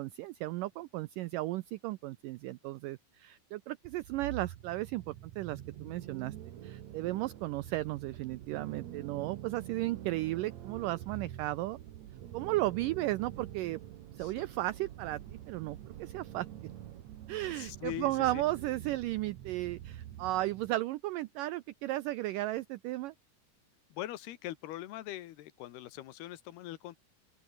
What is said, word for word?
conciencia, un no con conciencia, o un sí con conciencia. Entonces, yo creo que esa es una de las claves importantes, las que tú mencionaste. Debemos conocernos definitivamente, ¿no? Pues ha sido increíble cómo lo has manejado, cómo lo vives, ¿no? Porque se oye fácil para ti, pero no creo que sea fácil. Que Sí, sí, sí. pongamos ese límite. Ay, pues, ¿algún comentario que quieras agregar a este tema? Bueno, sí, que el problema de de cuando las emociones toman el con